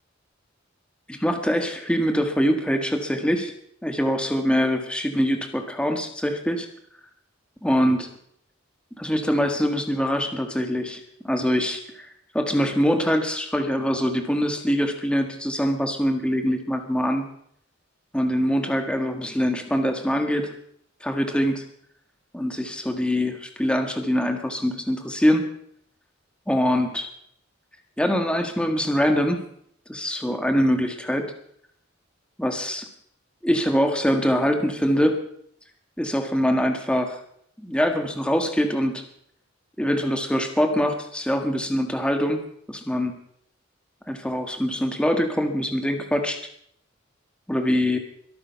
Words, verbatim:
Ich mache da echt viel mit der For You-Page tatsächlich. Ich habe auch so mehrere verschiedene YouTube-Accounts tatsächlich. Und das mich dann meistens so ein bisschen überraschen tatsächlich. Also ich schaue zum Beispiel montags, schaue ich einfach so die Bundesligaspiele, die Zusammenfassungen gelegentlich manchmal an. Und den Montag einfach ein bisschen entspannter erstmal angeht, Kaffee trinkt und sich so die Spiele anschaut, die ihn einfach so ein bisschen interessieren. Und ja, dann eigentlich mal ein bisschen random. Das ist so eine Möglichkeit. Was ich aber auch sehr unterhaltend finde, ist auch, wenn man einfach, ja, einfach ein bisschen rausgeht und eventuell auch sogar Sport macht. Ist ja auch ein bisschen Unterhaltung, dass man einfach auch so ein bisschen unter Leute kommt, ein bisschen mit denen quatscht. Oder wie